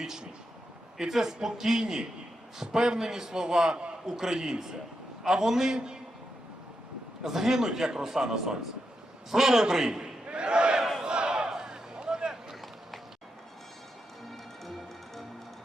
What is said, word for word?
вічний. І це спокійні, впевнені слова українця. А вони згинуть, як роса на сонці. Слава Україні!